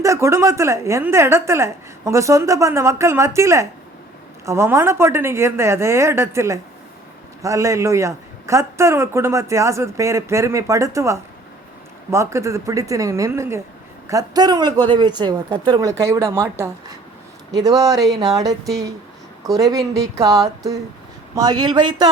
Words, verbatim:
எந்த குடும்பத்தில், எந்த இடத்துல, உங்கள் சொந்த பந்த மக்கள் மத்தியில் அவமானப்பட்டு நீங்கள் இருந்த அதே இடத்துல அல்லேலூயா கர்த்தர் உங்கள் குடும்பத்தை ஆசீர்வதித்து பேரை பெருமைப்படுத்துவார். வாக்குத்தத்தை பிடித்து நீங்கள் நின்றுங்க. கர்த்தர் உங்களுக்கு உதவி செய்வார். கர்த்தர் உங்களை கைவிட மாட்டார். இதுவரை நடத்தி குறைவின்றி காத்து மகிழ் வைத்த